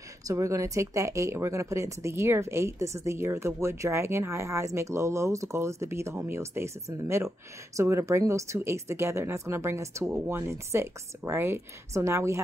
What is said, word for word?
So we're going to take that eight and we're going to put it into the year of eight. This is the year of the wood dragon. High highs make low lows. The goal is to be the homeostasis in the middle. So we're going to bring those two eights together, and that's going to bring us to a one and six, right? So now we have